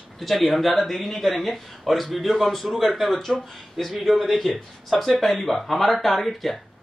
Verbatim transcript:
तो चलिए हम ज्यादा देरी नहीं करेंगे और इस वीडियो को हम शुरू करते हैं बच्चों। इस वीडियो में देखिए, सबसे पहली बात हमारा टारगेट क्या है,